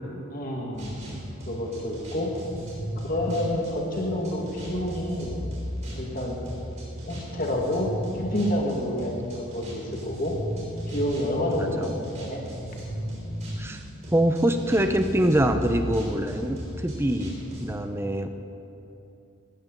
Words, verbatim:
음. 그것도 있고, 그런 전체적으로 비용이 일단 호스텔하고 캠핑장 정도면 그것도 있을 거고, 비용이 얼마나 들죠? 어, 호스텔, 캠핑장, 그리고 뭐 렌트비, 그 다음에